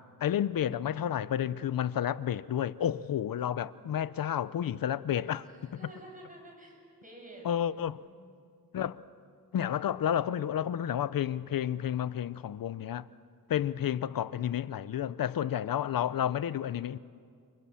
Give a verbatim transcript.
ไอ้เล่นเบสอะไม่เท่าไร ประเด็นคือมัน slap bass ด้วย โอ้โฮ เราแบบแม่เจ้า ผู้หญิง slap bass เออ แบบ เนี่ยแล้วก็ แล้วเราก็ไม่รู้ เราก็ไม่รู้แหละว่าเพลง เพลง เพลงบางเพลงของวงเนี้ย เป็นเพลงประกอบอานิเมะหลายเรื่อง แต่ส่วนใหญ่แล้วเรา เราไม่ได้ดูอานิเมะ